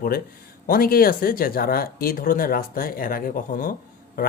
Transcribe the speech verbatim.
পড়ে অনেকেই আছে যে যারা এই ধরনের রাস্তায় এর আগে কখনো